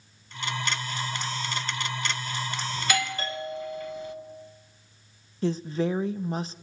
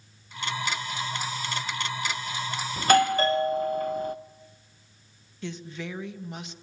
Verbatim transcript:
His very muscular